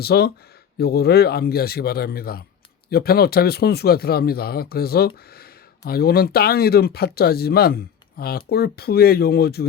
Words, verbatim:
그래서 요거를 암기하시기 바랍니다. 옆에는 어차피 손수가 들어갑니다. 그래서 아, 요거는 땅 이름 파자지만 아, 골프의 용어 중에